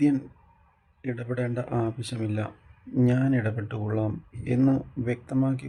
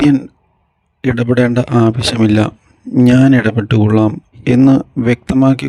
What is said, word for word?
അഗസ്ത്യൻ ഇടപെടേണ്ട ആവശ്യമില്ല, ഞാൻ ഇടപെട്ടുകൊള്ളാം എന്ന് വ്യക്തമാക്കി